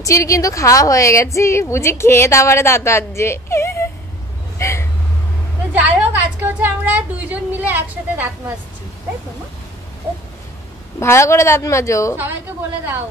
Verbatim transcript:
চির কিন্তু খাওয়া হয়ে গেছে, বুঝি খেয়ে তারপরে দাঁত আসছে। তো যাই হোক, আজকে হচ্ছে আমরা দুইজন মিলে একসাথে দাঁত মাজছি, তাই তো? ভালো করে দাঁত মাজো, সবাইকে বলে দাও।